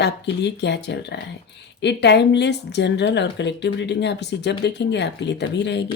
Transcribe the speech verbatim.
आपके लिए क्या चल रहा है। ये टाइमलेस जनरल और कलेक्टिव रीडिंग है, आप इसे जब देखेंगे आपके लिए तभी रहेगी।